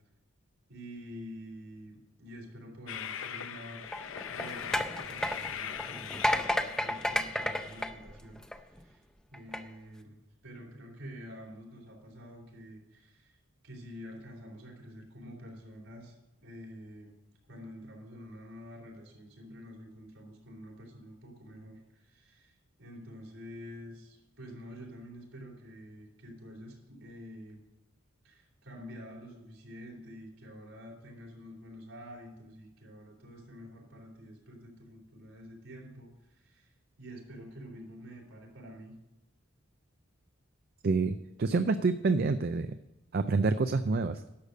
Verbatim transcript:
y, y espero poder terminar eh, pero creo que a ambos nos ha pasado que, que si alcanzamos a crecer como personas, eh, cuando entramos en una nueva relación siempre nos encontramos con una persona un poco mejor. Entonces, pues no, yo también espero que, que tú hayas eh, cambiado lo suficiente y que ahora tengas unos buenos hábitos y que ahora todo esté mejor para ti después de tu ruptura de ese tiempo. Y espero que lo mismo me depare para mí. Sí, yo siempre estoy pendiente de aprender cosas nuevas.